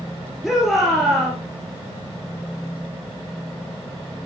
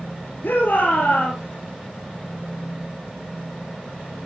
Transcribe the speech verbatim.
Hurrah!